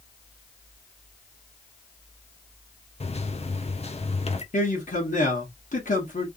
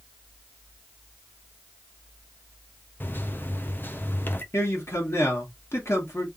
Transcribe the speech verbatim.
Here you've come now to comfort